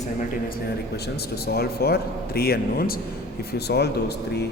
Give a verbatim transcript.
simultaneous linear equations to solve for three unknowns. If you solve those three